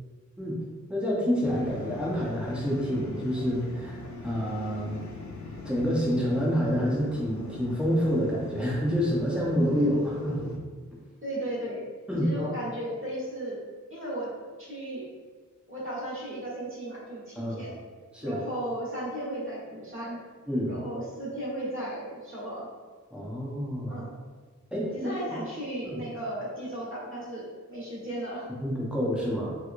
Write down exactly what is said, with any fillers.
嗯，那这样听起来感觉安排的还是挺就是呃整个行程安排的还是挺挺丰富的感觉，就什么项目都有啊。对对对，其实我感觉这一次，因为我去，我打算去一个星期嘛，就七天，嗯，然是，后三天会在釜山，然嗯，后四天会在首尔。哦，嗯，哎，其实那还想去那嗯个济州岛，但是没时间了。不够是吗？